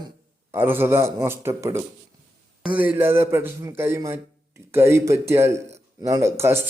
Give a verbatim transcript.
അർഹത നഷ്ടപ്പെടും. അർഹതയില്ലാതെ പെൻഷൻ കൈമാറ്റി കൈപ്പറ്റിയാൽ നട